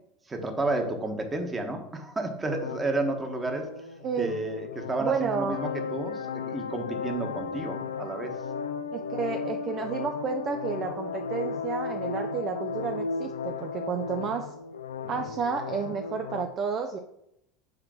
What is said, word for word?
se trataba de tu competencia, ¿no? Eran otros lugares Eh, que, que estaban haciendo lo mismo que bueno, tú y compitiendo contigo a la vez. es que, es que nos dimos cuenta que la competencia en el arte y la cultura no existe, porque cuanto más haya, es mejor para todos